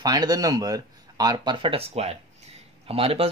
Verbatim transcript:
Find the number are perfect square. हमारे पास